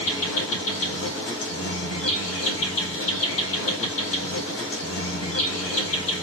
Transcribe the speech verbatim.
(no speech)